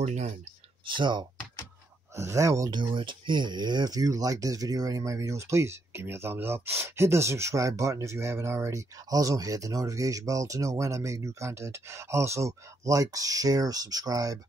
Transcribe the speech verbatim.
forty-nine. So that will do it. If you like this video or any of my videos, please give me a thumbs up. Hit the subscribe button if you haven't already. Also hit the notification bell to know when I make new content. Also like, share, subscribe.